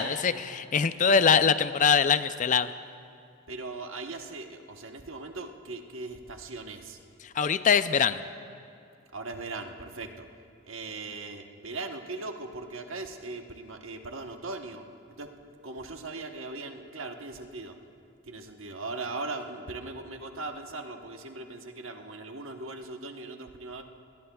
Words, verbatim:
veces en toda la, la temporada del año está helado. Pero ahí hace, o sea, en este momento, ¿qué, qué estación es? Ahorita es verano. Ahora es verano, perfecto. Eh, verano, qué loco, porque acá es, eh, prima, eh, perdón, otoño. Entonces, como yo sabía que habían, claro, tiene sentido, tiene sentido. Ahora, ahora, pero me, me costaba pensarlo, porque siempre pensé que era como en algunos lugares otoño y en otros primavera.